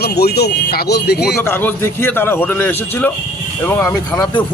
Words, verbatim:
বৈধ কাগজ দেখিয়ে কাগজ দেখিয়ে তারা হোটেলে এসেছিল এবং আমি থানাতেও